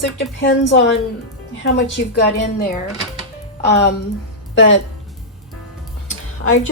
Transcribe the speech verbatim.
It depends on how much you've got in there, um, but I